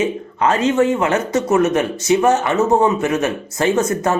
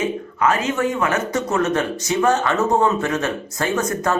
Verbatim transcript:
அறிவை வளர்த்து கொள்ளுதல், சிவ அனுபவம் பெறுதல் சைவ சித்தாந்த